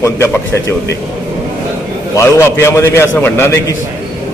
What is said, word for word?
कोणत्या पक्षाचे होते. वाळू माफियामध्ये मी असं म्हणणार नाही की